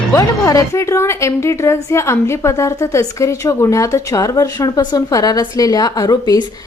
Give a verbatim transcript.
पण भारतफेड्रॉन MD drugs या अंमली पदार्थ तस्करीच्या गुन्ह्यात चार वर्षांपासून फरार असलेल्या आरोपीस